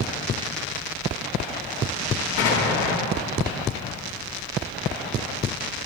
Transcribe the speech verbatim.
(no speech)